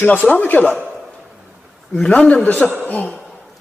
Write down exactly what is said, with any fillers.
Shunasilarmi ukalar? Uylandim desa,